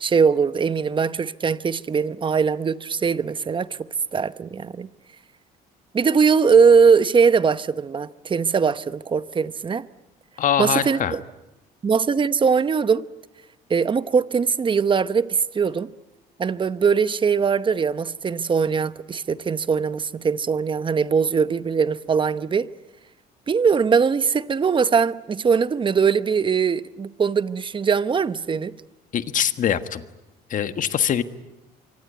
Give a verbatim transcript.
şey olurdu eminim. Ben çocukken keşke benim ailem götürseydi mesela, çok isterdim yani. Bir de bu yıl e, şeye de başladım ben. Tenise başladım, kort tenisine. Aa, Masa tenisi, harika. masa tenisi oynuyordum. E, ama kort tenisini de yıllardır hep istiyordum. Hani bö- böyle şey vardır ya, masa tenisi oynayan işte tenis oynamasın, tenis oynayan hani bozuyor birbirlerini falan gibi. Bilmiyorum, ben onu hissetmedim ama sen hiç oynadın mı, ya da öyle bir e, bu konuda bir düşüncen var mı senin? E, ikisini de yaptım. E, usta seviyesi